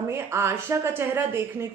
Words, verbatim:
हमें आशा का चेहरा देखने को